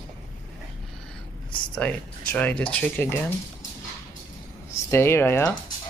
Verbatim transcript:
Let's try, try the trick again. Stay, Raya.